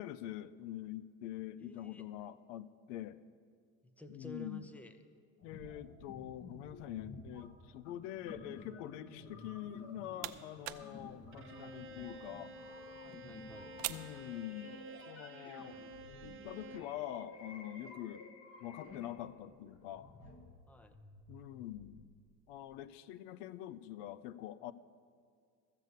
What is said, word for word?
エルス行っていたことがあって、めちゃくちゃ羨ましい。えーっと、ごめんなさいね。えーそこで、えー結構歴史的な、あの街並みっていうか、はいはいはい。うん、その、行った時は、あの、よく分かってなかったっていうか、はい。うん、あの歴史的な建造物が結構あっ